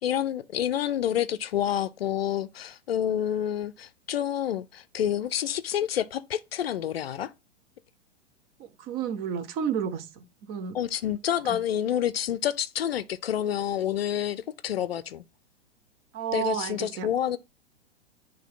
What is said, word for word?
이런, 이런 노래도 좋아하고, 음, 좀, 그, 혹시 십 센티미터의 퍼펙트란 노래 알아? 어, 그건 몰라. 처음 들어봤어. 그건, 어, 진짜? 나는 이 노래 진짜 추천할게. 그러면 오늘 꼭 들어봐줘. 내가 어, 진짜 알겠어요. 좋아하는